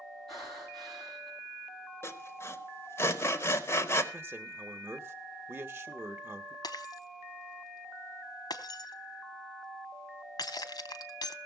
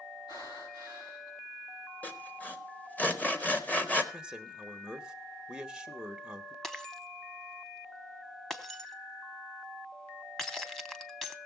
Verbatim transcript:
Pressing our mirth, we assured our